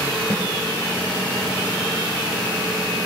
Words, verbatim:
(no speech)